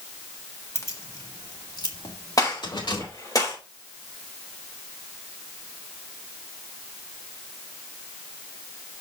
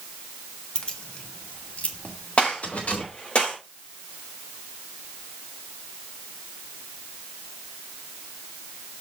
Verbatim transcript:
(no speech)